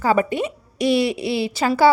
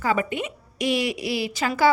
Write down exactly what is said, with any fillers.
కాబట్టి ఈ ఈ చంకా